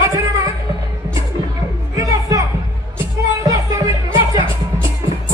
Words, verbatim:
Watch it, man.